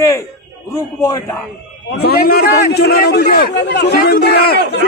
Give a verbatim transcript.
রুখবো এটা। বাংলার বঞ্চনার অভিযোগ শুভেন্দুরা